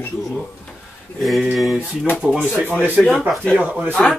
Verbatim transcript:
Toujours. Et sinon, pour, on, essaie, on essaie de partir, on essaie de